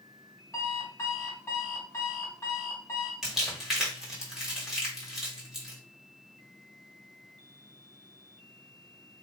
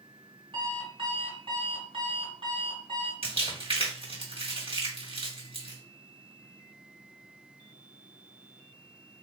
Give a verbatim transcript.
(no speech)